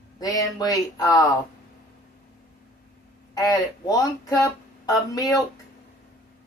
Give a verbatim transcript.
Then we uh, added one cup of milk